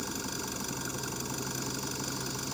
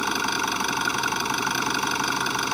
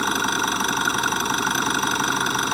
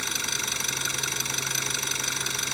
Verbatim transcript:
(no speech)